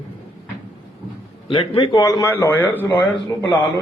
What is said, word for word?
Let me call my lawyers. Lawyers ਨੂੰ ਬੁਲਾ ਲਓ